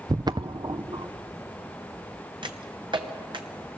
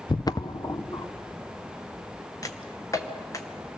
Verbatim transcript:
(no speech)